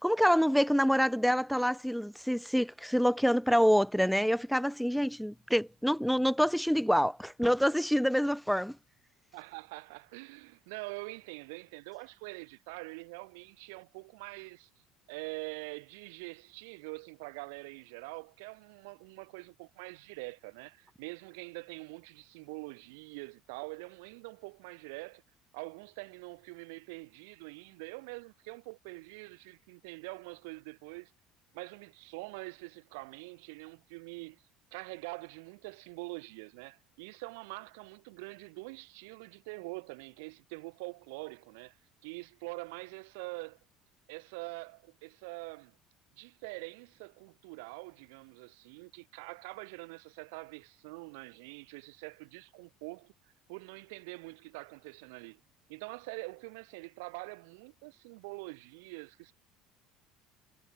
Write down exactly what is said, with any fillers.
Como que ela não vê que o namorado dela tá lá se, se, se, se loqueando pra outra, né? Eu ficava assim, gente, te, não, não, não tô assistindo igual. Não tô assistindo da mesma forma. Não, eu entendo, eu entendo. Eu acho que o Hereditário, ele realmente é um pouco mais é, digestível, assim, pra galera em geral, porque é uma, uma coisa um pouco mais direta, né? Mesmo que ainda tenha um monte de simbologias e tal, ele é um, ainda um pouco mais direto. Alguns terminam o filme meio perdido ainda. Eu mesmo fiquei um pouco perdido, tive que entender algumas coisas depois. Mas o Midsommar, especificamente, ele é um filme carregado de muitas simbologias, né? E isso é uma marca muito grande do estilo de terror também, que é esse terror folclórico, né? Que explora mais essa, essa, essa diferença cultural, digamos assim, que acaba gerando essa certa aversão na gente, ou esse certo desconforto por não entender muito o que está acontecendo ali. Então a série, o filme assim, ele trabalha muitas simbologias que